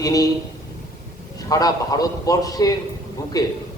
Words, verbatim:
তিনি সারা ভারতবর্ষের বুকে